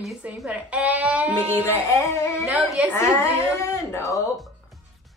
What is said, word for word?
You sing better. Eh. Me either. Eh. No, yes you eh. do. Nope.